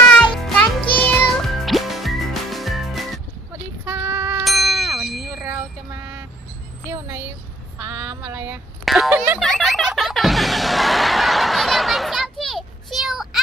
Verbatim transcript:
thank you สวัสดีค่ะวันนี้เราจะมาเที่ยวในฟาร์มอะไรอะ